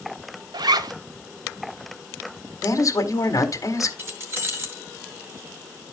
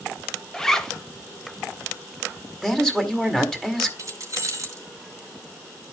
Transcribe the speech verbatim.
That is what you are not to ask.